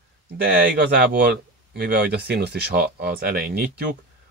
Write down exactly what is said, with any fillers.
de igazából, mivel hogy a színuszt is ha az elején nyitjuk,